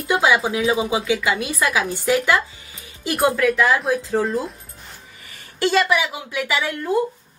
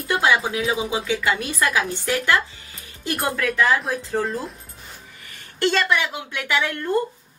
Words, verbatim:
para ponerlo con cualquier camisa, camiseta y completar vuestro look. Y ya para completar el look